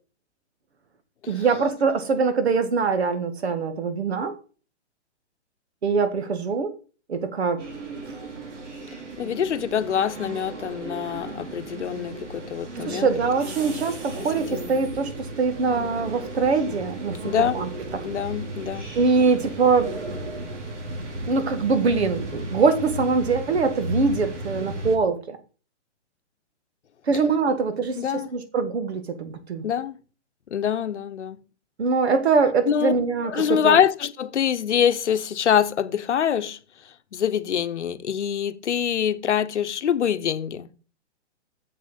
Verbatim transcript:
Я просто, особенно когда я знаю реальную цену этого вина и я прихожу и такая Ну, видишь, у тебя глаз наметан на определенный какой-то вот Слушай, момент. да, очень часто в хорике Возьми. стоит то, что стоит на во втрейде, на Да, супермаркетах. да, да. И типа ну, как бы, блин, гость на самом деле это видит, э, на полке. Ты же мало того, ты же Да. сейчас можешь прогуглить эту бутылку. Да. Да, да, да. Ну, это это для Ну, меня какой-то подразумевается, что ты здесь и сейчас отдыхаешь в заведении, и ты тратишь любые деньги.